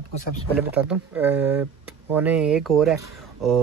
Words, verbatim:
आपको सबसे पहले बता दूं, पौने एक और है और